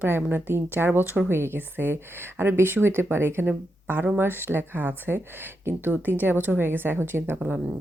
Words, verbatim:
প্রায় মনে হয় তিন চার বছর হয়ে গেছে, আরও বেশি হইতে পারে, এখানে বারো মাস লেখা আছে, কিন্তু তিন চার বছর হয়ে গেছে। এখন চিন্তা করলাম